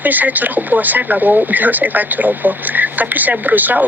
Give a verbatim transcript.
tapi saya ceroboh, saya nggak mau bilang saya nggak ceroboh, tapi saya berusaha